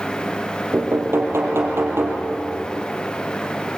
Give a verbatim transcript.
(no speech)